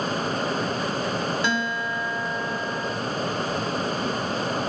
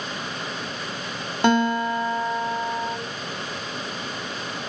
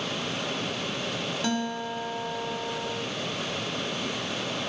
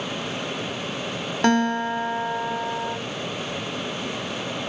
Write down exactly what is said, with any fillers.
(no speech)